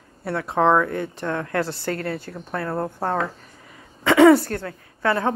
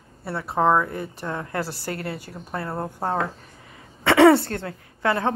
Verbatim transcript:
in the car. It uh, has a seat in it. You can plant a little flower. Excuse me. Found a whole